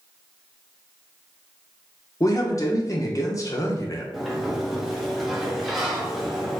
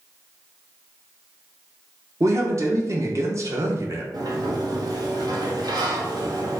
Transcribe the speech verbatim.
We haven't anything against her, you know.